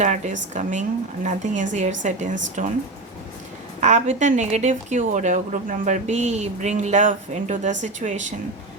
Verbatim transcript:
Start is coming. Nothing is here set in stone. आप इतना negative क्यों हो रहे हो? Group number B, bring love into the situation.